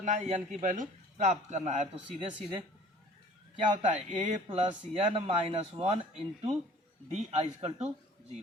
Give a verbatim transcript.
N की value प्राप्त करना है। तो सीधे सीधे क्या होता है, ए plus N minus one into D I equal to